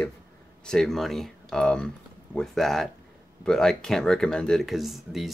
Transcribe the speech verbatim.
save money um, with that, but I can't recommend it because these